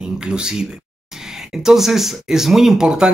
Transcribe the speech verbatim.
inclusive. Entonces es muy importante